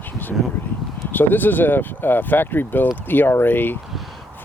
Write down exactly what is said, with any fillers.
She's out. So this is a, a factory-built E R A